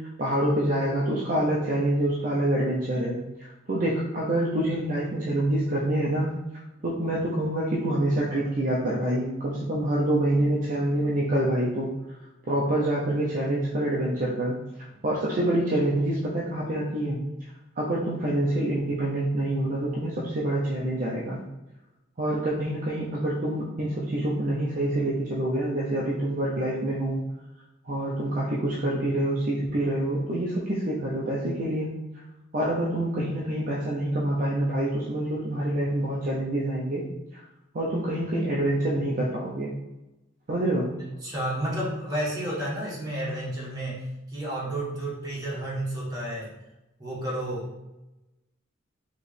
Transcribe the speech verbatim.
पहाड़ों पे जाएगा तो उसका अलग चैलेंज है, उसका अलग एडवेंचर है। तो देख, अगर तुझे लाइफ में चैलेंजेस करने हैं ना, तो मैं तो कहूंगा कि तू हमेशा ट्रिप किया कर भाई। कम से कम हर दो महीने में, छह महीने में निकल भाई तू। प्रॉपर जा करके चैलेंज कर, एडवेंचर कर। और सबसे बड़ी चैलेंजेस पता है कहाँ पे आती है? अगर तुम फाइनेंशियल इंडिपेंडेंट नहीं हो ना, तो तुम्हें सबसे बड़ा चैलेंज आएगा। और क- कहीं ना कहीं अगर तुम इन सब चीज़ों को नहीं सही से लेके चलोगे ना, जैसे अभी तुम वर्क लाइफ में हो और तुम काफ़ी कुछ कर भी रहे हो, सीख भी रहे हो, तो ये सब किस लिए कर रहे हो? पैसे के लिए। और अगर तुम कहीं ना कहीं पैसा नहीं कमा पाए ना भाई, तो समझ लो तुम्हारी लाइफ में बहुत चैलेंजेस आएंगे और तुम कहीं ना कहीं एडवेंचर नहीं कर पाओगे। समझ रहे हो? अच्छा, मतलब वैसे ही होता है ना इसमें एडवेंचर में, कि आउटडोर जो ट्रेजर हंट्स होता है वो करो।